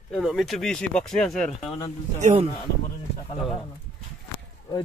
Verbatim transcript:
Yun o, Mitsubishi box yan, sir. Nandun sa, yun. Ano mo rin sa Kalaka, ano?